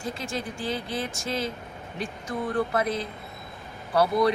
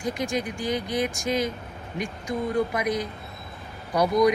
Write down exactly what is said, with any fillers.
থেকে যে দিয়ে গিয়েছে মৃত্যুর ওপারে কবর